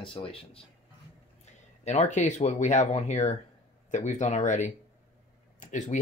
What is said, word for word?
installations. In our case, what we have on here that we've done already is we